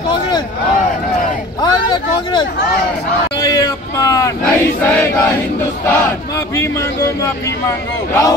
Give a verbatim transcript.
कांग्रेस हाय कांग्रेस ये अपमान नहीं सहेगा हिंदुस्तान। माफी मांगो माफी मांगो।